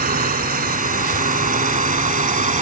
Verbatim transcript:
(no speech)